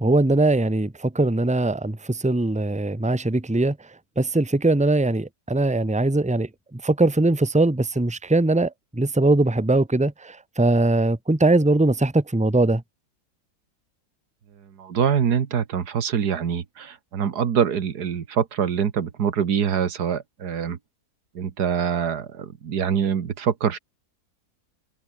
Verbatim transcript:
وهو إن أنا يعني بافكّر إن أنا أنفصل آه، مع شريك ليّا، بس الفكرة إن أنا يعني أنا يعني عايز يعني بافكّر في الانفصال، بس المشكلة إن أنا لسه برضه باحبها وكده، فكنت عايز برضه نصيحتك في الموضوع ده. موضوع إن أنت تنفصل يعني أنا مقدّر ال الفترة اللي أنت بتمُر بيها سواء آمم، أنت يعني بتفكّر